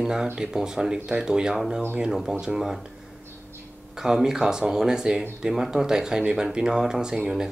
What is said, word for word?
na thì bông xoắn lịch tay tổ yao na ông hiền lồng bông chân mạtเขามีข่าวสองหัวในเสที่มัดตัวแต่ใครในวันพี่น้องต้องเสียงอยู่ใน